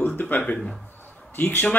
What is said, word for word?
বলতে পারবেন না। ঠিক সময়